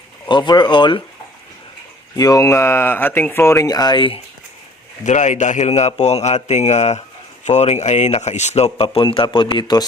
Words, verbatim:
Overall, yung uh, ating flooring ay dry dahil nga po ang ating uh, flooring ay naka-slope papunta po dito